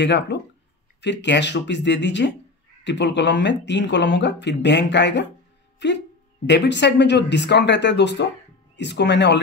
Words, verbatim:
आप लोग। फिर कैश रुपीस दे दीजिए, ट्रिपल कॉलम में तीन कॉलम होगा, फिर बैंक आएगा, फिर डेबिट साइड में जो डिस्काउंट रहता है दोस्तों, इसको मैंने ऑलरेडी